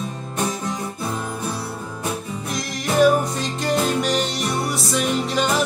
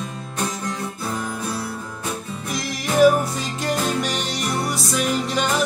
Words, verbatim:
E eu fiquei meio sem graça.